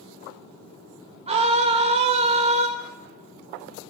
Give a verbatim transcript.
(no speech)